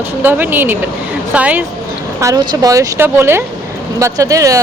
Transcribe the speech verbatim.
পছন্দ হবে নিয়ে নেবেন। সাইজ আর হচ্ছে বয়সটা বলে বাচ্চাদের